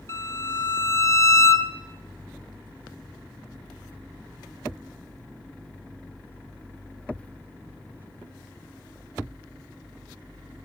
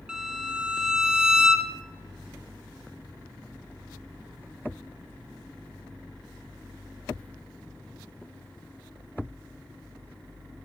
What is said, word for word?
(no speech)